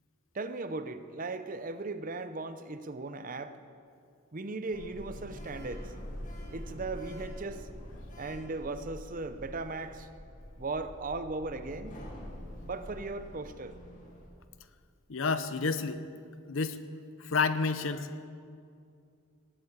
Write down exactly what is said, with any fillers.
Tell me about it. Like every brand wants its own app. We need a universal standards. It's the V H S and versus uh, Betamax war all over again. But for your toaster. Yeah, seriously. This fragmentations